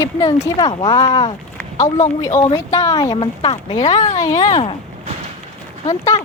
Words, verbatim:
คลิปหนึ่งที่แบบว่าเอาลงวีดีโอไม่ได้อะมันตัดไม่ได้อะมันตัด